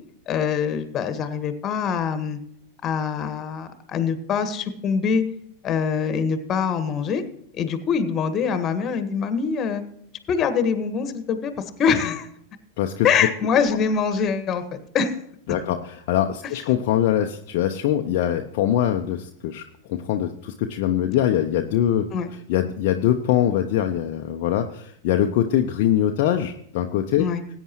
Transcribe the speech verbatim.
Heu, bah, j'arrivais pas à, mmh, à à ne pas succomber, heu et ne pas en manger et du coup, il demandait à ma mère, il dit: «Mamie, heu, tu peux garder les bonbons s'il te plaît? Parce que Parce que toi tu moi je les mangeais en fait». D'accord. Alors si je comprends bien la situation, il y a pour moi, de ce que je comprends de tout ce que tu viens de me dire, il y a il y a deux Ouais. il y a il y a deux pans, on va dire. Il y a voilà, il y a le côté grignotage d'un côté Ouais.